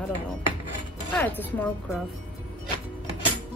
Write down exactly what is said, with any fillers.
I don't know. Ah, it's a small craft.